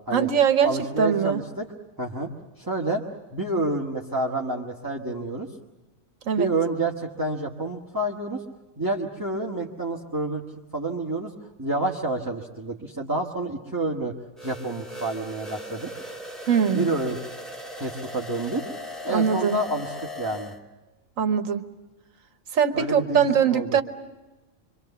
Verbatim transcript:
Hani Hadi ya, gerçekten alışmaya mi? çalıştık. Hı hı. Şöyle bir öğün mesela ramen vesaire deniyoruz. Bir Evet. öğün gerçekten Japon mutfağı yiyoruz. Diğer iki öğün McDonald's, Burger King falan yiyoruz. Yavaş yavaş alıştırdık. İşte daha sonra iki öğünü Japon mutfağı yemeye başladık. Bir Hmm, öğün fast food'a döndük. En sonunda anladım. alıştık yani. Anladım. Sen peki Öyle bir oktan değişiklik döndükten oldu.